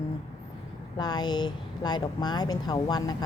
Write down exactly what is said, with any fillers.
ลายลายดอกไม้เป็นเถาวัลย์นะคะ